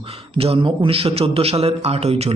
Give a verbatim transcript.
জন্ম উনিশশো চোদ্দো সালের আটই জুলাই।